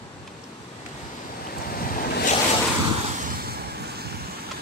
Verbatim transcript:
(no speech)